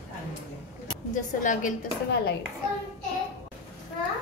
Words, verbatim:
जसं लागेल तसं घालायचं.